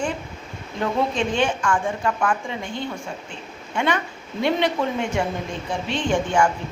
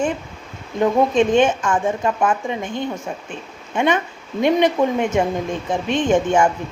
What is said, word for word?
लोगों के लिए आदर का पात्र नहीं हो सकते, है ना। निम्न कुल में जन्म लेकर भी यदि आप